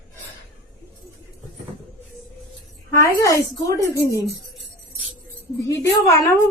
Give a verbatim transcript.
Hi guys, good evening. Video বানাবো